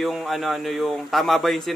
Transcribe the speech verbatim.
Yung ano ano yung tama ba yung